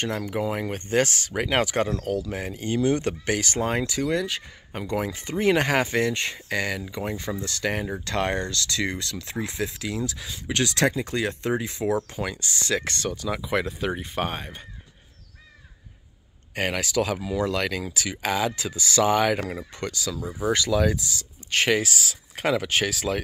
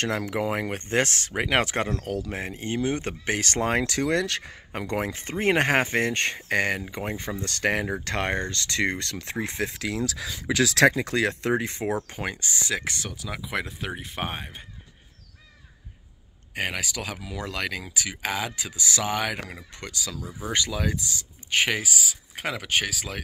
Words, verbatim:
I'm going with this. Right now it's got an Old Man Emu, the baseline two inch. I'm going three and a half inch and going from the standard tires to some three fifteens, which is technically a thirty-four point six, so it's not quite a thirty-five. And I still have more lighting to add to the side. I'm going to put some reverse lights, chase, kind of a chase light